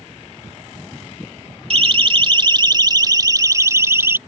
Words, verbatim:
(no speech)